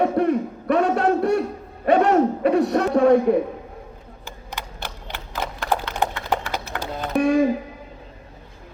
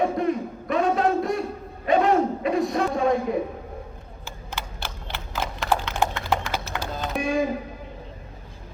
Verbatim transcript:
গণতান্ত্রিক এবং এটি সবাইকে